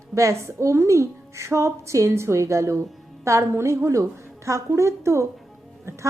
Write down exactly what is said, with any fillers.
ব্যাস অমনি সব চেঞ্জ হয়ে গেল। তার মনে হলো ঠাকুরের তো